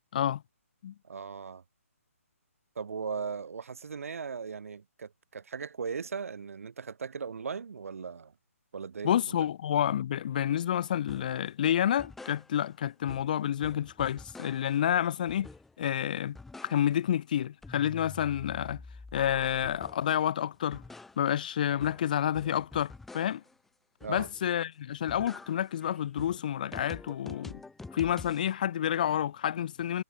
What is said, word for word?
اه. اه. طب و... وحسيت ان هي يعني كانت كانت حاجة كويسة ان ان انت خدتها كده اونلاين، ولا ولا اتضايقت بص، هو منها؟ هو ب- بالنسبه مثلا ل- ليا انا، كانت لا كانت الموضوع بالنسبه لي ما كانش كويس، لانها مثلا ايه، آه، خمدتني كتير، خلتني مثلا آه، آه، اضيع وقت اكتر، ما بقاش مركز على هدفي اكتر، فاهم؟ اه. بس آه، عشان الاول كنت مركز بقى في الدروس ومراجعات، وفي مثلا ايه حد بيراجع وراك، حد مستني